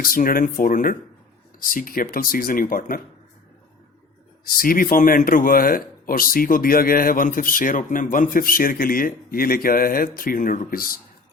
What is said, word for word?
six hundred and four hundred. C capital, C is the new partner. C भी form में enter हुआ है और C को दिया गया है वन फिफ्थ शेयर. अपने वन फिफ्थ शेयर के लिए ये लेके आया है थ्री हंड्रेड रुपीज.